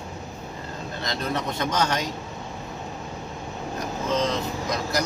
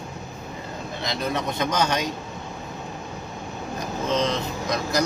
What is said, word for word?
Nandun ako sa bahay. Tapos,